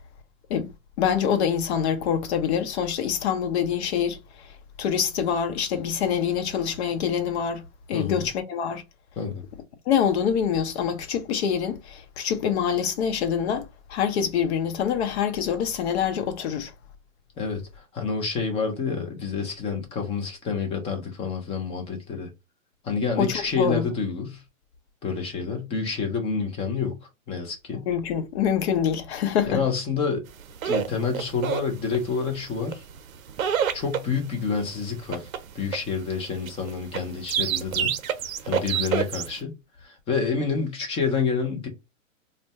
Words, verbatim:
E, Bence o da insanları korkutabilir. Sonuçta İstanbul dediğin şehir turisti var, işte bir seneliğine çalışmaya geleni var, Hı e, hı. göçmeni var. Tabii. Ne olduğunu bilmiyorsun ama küçük bir şehrin, küçük bir mahallesinde yaşadığında herkes birbirini tanır ve herkes orada senelerce oturur. Evet. Hani o şey vardı ya, biz eskiden kafamızı kitlemeyip yatardık falan filan muhabbetleri. Hani O genelde küçük çok doğru. şehirlerde duyulur böyle şeyler. Büyük şehirde bunun imkanı yok ne yazık ki. Mümkün, mümkün değil. Yani aslında e, temel bir sorun olarak direkt olarak şu var. Çok büyük bir güvensizlik var. Büyük şehirde yaşayan insanların kendi içlerinde de. Hani birbirlerine karşı. Ve eminim küçük şehirden gelen bir